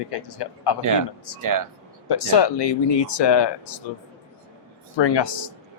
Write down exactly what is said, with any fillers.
indicators of other yeah. humans. Yeah. But yeah. certainly we need to sort of bring us